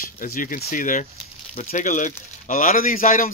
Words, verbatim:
as you can see there. But take a look. A lot of these items